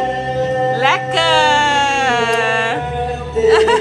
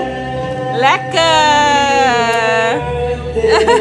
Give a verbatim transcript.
Lekker!